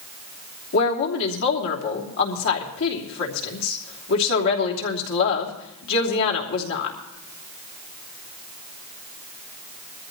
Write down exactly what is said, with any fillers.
Where a woman is vulnerable, on the side of pity, for instance, which so readily turns to love, Josiana was not.